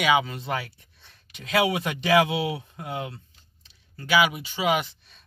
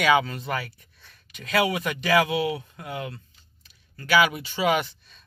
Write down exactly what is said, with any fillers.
albums like To Hell with the Devil, um, In God We Trust.